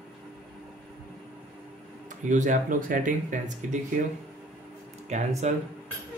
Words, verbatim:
use आप लोग setting friends की देखिए कैंसल